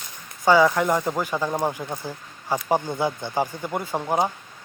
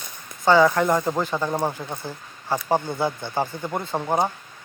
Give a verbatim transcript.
চায়া খাইলে হয়তো বৈশা থাকলে মানুষের কাছে হাত পাতলে যাত যায়, তার সাথে পরিশ্রম করা